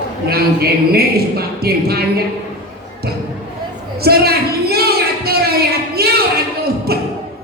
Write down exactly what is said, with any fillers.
Nang kene semakin banyak serahnya atau rakyatnya atau